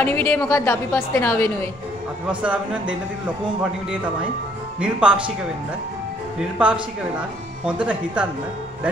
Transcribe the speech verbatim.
පණිවිඩය මොකක්ද අපි පස් දෙනා වෙනුවෙන්? අපි පස් දෙනා වෙනුවෙන් දෙන්න තියෙන ලොකුම පණිවිඩය තමයි නිර්පාක්ෂික වෙන්න. නිර්පාක්ෂික වෙලා හොඳට හිතන්න.